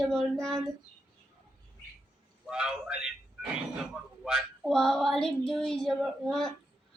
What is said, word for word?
Mornan. Wow, alif deux, zéro un. Wow, alif deux, zéro un.